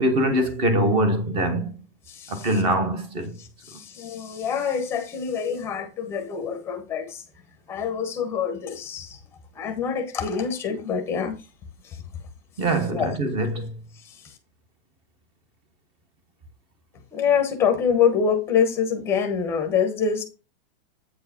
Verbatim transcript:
We couldn't just get over them up till now still. So Mm, yeah, it's actually very hard to get over from pets. I have also heard this. I have not experienced it, but yeah. yeah, so that is it. Yeah, so talking about workplaces again, uh, there's this